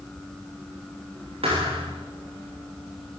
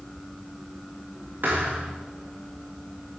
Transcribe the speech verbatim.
(no speech)